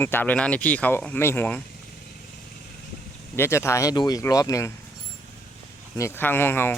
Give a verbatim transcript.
จับเลยนะนี่พี่เขาไม่หวงเดี๋ยวจะถ่ายให้ดูอีกรอบหนึ่งนี่ข้างห้องเฮา